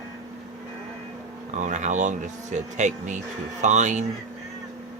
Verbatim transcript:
I don't know how long this is going to take me to find